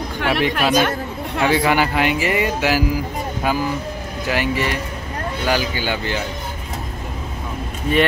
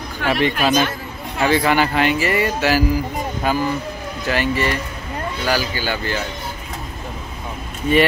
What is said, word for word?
अभी खाना अभी खाना खाएंगे, देन हम जाएंगे लाल किला भी आज। ये